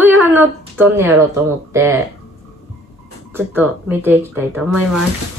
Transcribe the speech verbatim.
どういう反応とんねやろうと思って、ちょっと見ていきたいと思います。